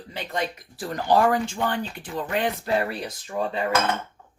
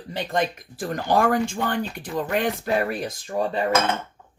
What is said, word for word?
make like, do an orange one. You could do a raspberry, a strawberry.